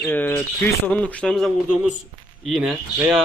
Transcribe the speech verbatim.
e, tüy sorunlu kuşlarımıza vurduğumuz iğne veya